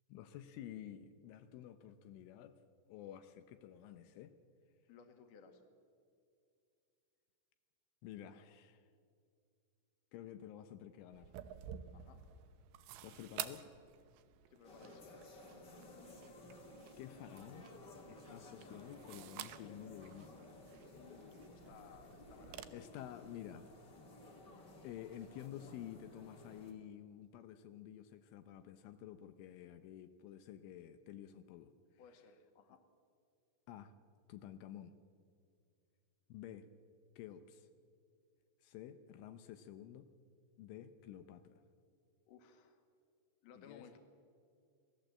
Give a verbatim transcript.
No sé si darte una oportunidad o hacer que te lo ganes, ¿eh? Lo que tú quieras. Mira, creo que te lo vas a tener que ganar. Ajá. ¿Estás preparado? Estoy preparadísimo. ¿Qué faraón está asociado con la gran pirámide de Giza? Está, está Esta, mira, eh, entiendo si te tomas ahí un par de segundillos extra para pensártelo porque aquí puede ser que te líes un poco. Puede ser, ajá. A. Tutankamón. B. Keops. C. Ramsés segundo. D. Cleopatra. Uf, lo tengo muy